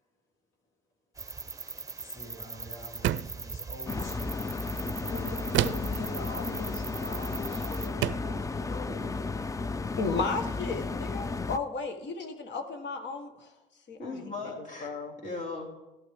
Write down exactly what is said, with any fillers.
See where we are with this old shit. My shit. Oh wait, you didn't even open my own. See, I hate niggas, bro. Yo.